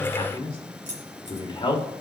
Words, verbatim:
times, we would help